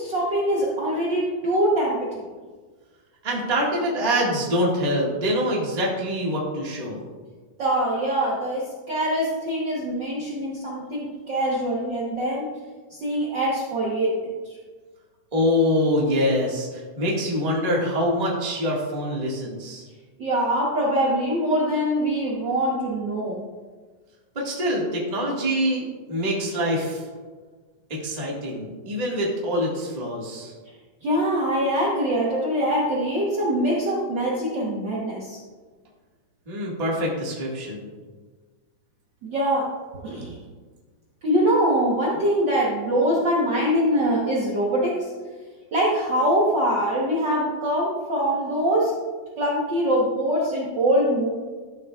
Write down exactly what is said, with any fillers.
Shopping is already too tempting. And targeted ads don't help. They know exactly what to show. The yeah, the scariest thing is mentioning something casually and then seeing ads for it. Oh, yes. Makes you wonder how much your phone listens. Yeah, probably more than we want to know. But still, technology makes life exciting, even with all its flaws. Yeah, I agree. I totally agree. It's a mix of magic and madness. Hmm, perfect description. Yeah, you know, one thing that blows my mind in uh, is robotics. Like how far we have come from those clunky robots in old movies.